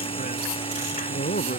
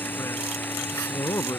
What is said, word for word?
Oh, good.